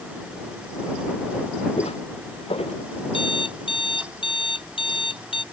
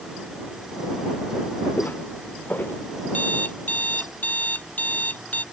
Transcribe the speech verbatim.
(no speech)